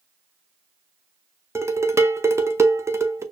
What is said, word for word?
(no speech)